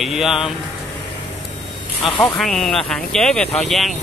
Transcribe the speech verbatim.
bị uh, khó khăn hạn chế về thời gian.